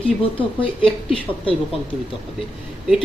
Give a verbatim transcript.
একীভূত হয়ে একটি সত্তায় রূপান্তরিত হবে।